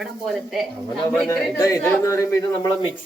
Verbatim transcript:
പോലത്തെ നമ്മളെ മിക്സ്